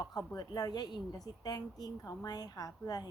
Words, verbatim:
เขาเบิดแล้วยายอิงก็สิแต่งจริงเขาไหมค่ะเพื่อ